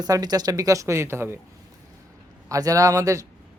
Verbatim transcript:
Service চার্জটা বিকাশ করে দিতে হবে। আর যারা আমাদের